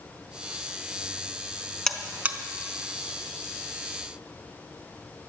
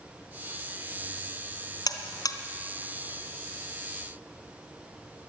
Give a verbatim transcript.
(no speech)